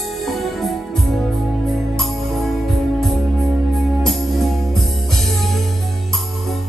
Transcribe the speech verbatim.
(no speech)